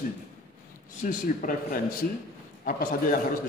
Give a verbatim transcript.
sisi preferensi apa saja yang harus